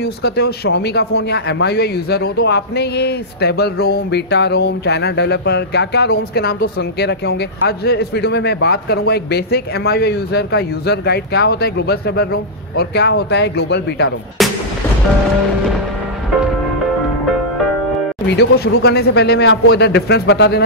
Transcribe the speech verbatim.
Use करते हो Xiaomi का फोन या M I you I user हो तो आपने ये स्टेबल रोम, बीटा रोम, चाइना डेवलपर, क्या क्या रोम्स के नाम तो सुन के रखे होंगे। आज इस वीडियो में मैं बात करूंगा एक basic M I you I user का यूजर गाइड, क्या होता है ग्लोबल स्टेबल रोम और क्या होता है ग्लोबल बीटा रोम। वीडियो को शुरू करने से पहले मैं आपको इधर डिफरेंस बता देना